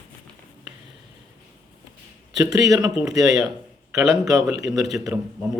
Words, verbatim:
ചിത്രീകരണം പൂർത്തിയായ കളങ്കാവൽ എന്നൊരു ചിത്രം മമ്മൂട്ടി